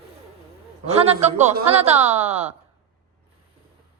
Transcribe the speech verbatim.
하나 깎고 하나 더.